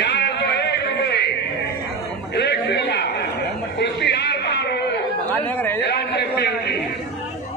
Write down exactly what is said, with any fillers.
कुश्ती